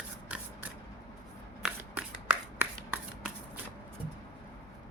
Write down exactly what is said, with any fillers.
(no speech)